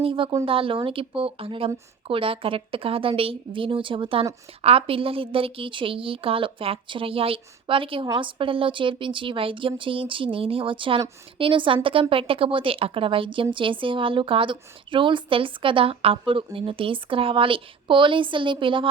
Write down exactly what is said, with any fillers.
ఇవ్వకుండా లోనికి పో అనడం కూడా కరెక్ట్ కాదండి. విను చెబుతాను. ఆ పిల్లలిద్దరికీ చెయ్యి కాలు ఫ్రాక్చర్ అయ్యాయి. వారికి హాస్పిటల్లో చేర్పించి వైద్యం చేయించి నేనే వచ్చాను. నేను సంతకం పెట్టకపోతే అక్కడ వైద్యం చేసేవాళ్ళు కాదు. రూల్స్ తెలుసు కదా. అప్పుడు నిన్ను తీసుకురావాలి, పోలీసుల్ని పిలవాలి.